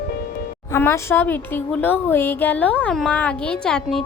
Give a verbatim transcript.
আমার সব ইডলিগুলো হয়ে গেল আর মা আগেই চাটনি